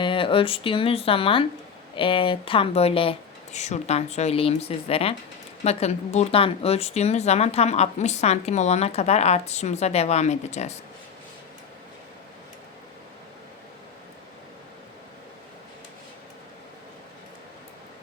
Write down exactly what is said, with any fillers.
Ee, ölçtüğümüz zaman e, tam böyle şuradan söyleyeyim sizlere. Bakın buradan ölçtüğümüz zaman tam altmış santim olana kadar artışımıza devam edeceğiz.